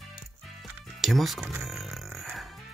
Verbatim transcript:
いけますかね。